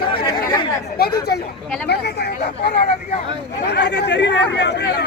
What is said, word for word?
பதில் சொல்ல போராடாதீங்க.